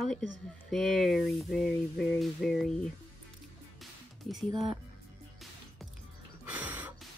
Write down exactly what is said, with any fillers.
palette is very, very, very, very, you see that?